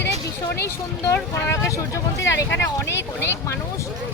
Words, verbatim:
ভীষণই সুন্দর কোণার্কের সূর্য মন্দির। আর এখানে অনেক অনেক মানুষ